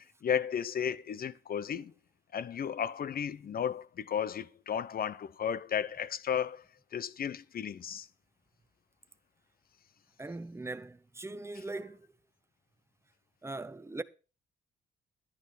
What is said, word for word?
Yet they say, "Is it cozy?" And you awkwardly nod because you don't want to hurt that extra terrestrial feelings. And Neptune is like uh, like